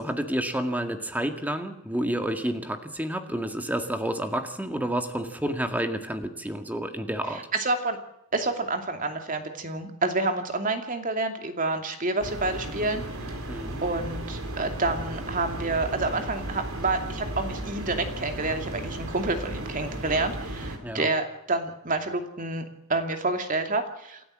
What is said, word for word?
Hattet ihr schon mal eine Zeit lang, wo ihr euch jeden Tag gesehen habt und es ist erst daraus erwachsen oder war es von vornherein eine Fernbeziehung so in der Art? Es war von es war von Anfang an 'ne Fernbeziehung. Also, wir haben uns online kennengelernt über 'n Spiel, was wir beide spielen. Mhm. Und, äh, dann haben wir also, am Anfang ha war ich habe auch nicht ihn direkt kennengelernt, ich habe eigentlich 'n Kumpel von ihm kennengelernt, Ja. der dann meinen Verlobten, äh, mir vorgestellt hat.